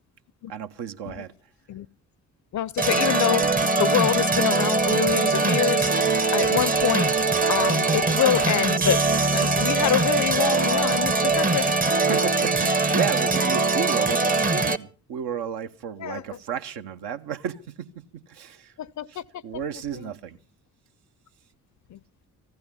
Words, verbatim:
I know, please go ahead. No, I was gonna say, even though the world has been around for millions of years, at one point, um, it will end, but we had a really long run. Yeah, we, we, we were alive for like a fraction of that, but worse is nothing.